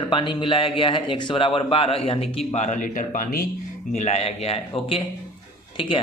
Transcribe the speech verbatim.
पानी मिलाया गया है, एक्स बराबर बारह यानी कि बारह लीटर पानी मिलाया गया है। ओके, ठीक है।